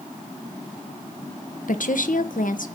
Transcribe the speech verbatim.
Petruchio glanced